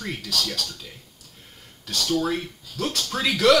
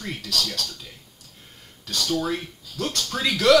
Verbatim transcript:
read this yesterday. The story looks pretty good.